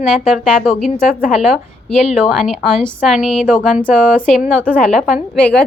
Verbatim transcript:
नाही तर त्या दोघींचंच झालं येल्लो आणि अंश आणि दोघांचं सेम नव्हतं झालं पण वेगळं